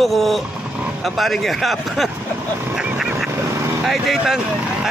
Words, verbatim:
Buko, ang paring yarap. Ay, Jaytang.